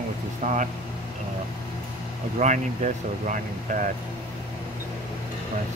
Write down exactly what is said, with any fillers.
which is not uh, a grinding disc or a grinding pad.